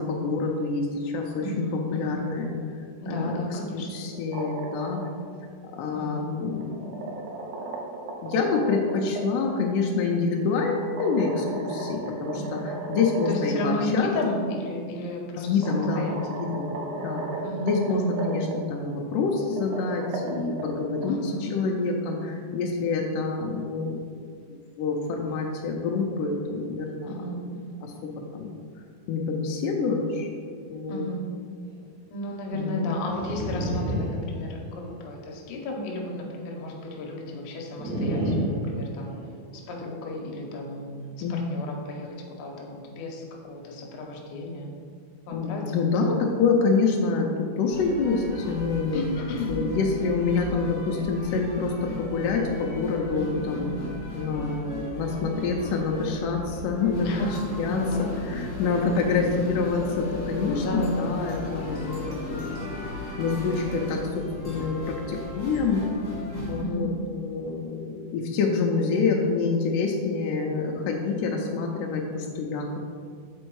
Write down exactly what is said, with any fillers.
по городу есть сейчас очень популярные, Да, э, да, конечно. экскурсии, да. Ам, я бы предпочла, конечно, индивидуальные экскурсии, потому что здесь То можно есть и всё равно с пообщаться. гидом или или С просто гидом, да, с самостоятельно? гидом, да. Здесь Мгм. можно, конечно, там и вопросы задать, и поговорить с человеком. Если это, м, в формате группы, то, наверно, особо там не побеседуешь. Вот. Мгм. Ну, наверное, да. А вот если рассматривать, например, группа- это с гидом или вот, например, может быть, вы любите вообще самостоятельно, например, там с подругой или там с М. партнером поехать куда-то вот без какого-то сопровождения? Вам М, нравится ну да, такое? такое, конечно, тут тоже есть. Ну, если у меня там, допустим, цель просто погулять по городу, там, на насмотреться, надышаться, навпечатляться, нафотографироваться, то, конечно, Да. да, это мы с дочкой так, собственно, и практикуем. Вот. Э, и в тех же музеях мне интереснее ходить и рассматривать то, что я